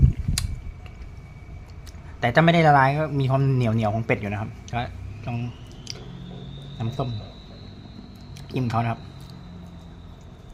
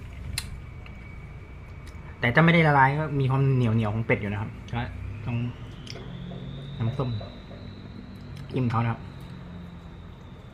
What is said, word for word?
แต่ถ้าไม่ได้ละลายก็มีความเหนียวเหนียวของเป็ดอยู่นะครับก็ต้องน้ำส้มจิ้มเขานะครับ